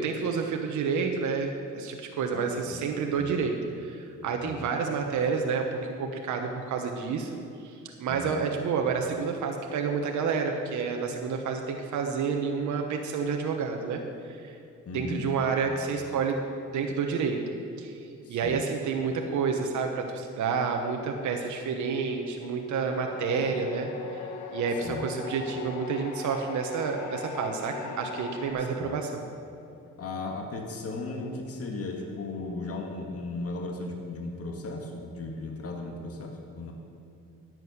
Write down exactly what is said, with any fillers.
Tem filosofia do direito, né, esse tipo de coisa, mas assim, sempre do direito. Aí tem várias matérias, né, um pouquinho complicado por causa disso, mas é, é tipo, agora a segunda fase que pega muita galera, que é na segunda fase tem que fazer ali uma petição de advogado, né, dentro de uma área que você escolhe dentro do direito. E aí, assim, tem muita coisa, sabe, pra tu estudar, muita peça diferente, muita matéria, né? E aí, isso é uma coisa objetiva, muita gente sofre nessa, nessa fase, sabe? Acho que é aí que vem mais a aprovação. A, a petição, o que, que seria? Tipo, já um, uma elaboração de, de um processo? De, de entrada num processo?